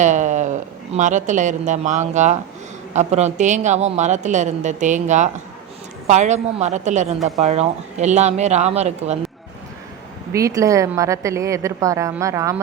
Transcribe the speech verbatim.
மரத்தில் இருந்த மாங்காய், அப்புறம் தேங்காவும் மரத்தில் இருந்த தேங்காய், பழமும் மரத்தில் இருந்த பழம் எல்லாமே ராமருக்கு வந்து வீட்டில் மரத்திலே எதிர்பாராமல் ராமர்